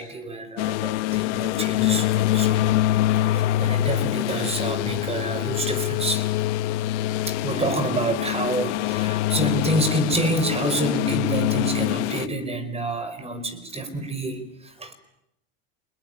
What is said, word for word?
where uh, it changes. So, and it definitely does uh, make a huge difference. We're talking about how certain things can change, how certain can, uh, things get updated, and uh, you know, it's, it's definitely